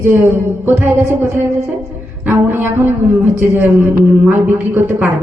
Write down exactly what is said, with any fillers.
যে কোথায় গেছে কোথায় গেছে না উনি এখন হচ্ছে যে মাল বিক্রি করতে পারবে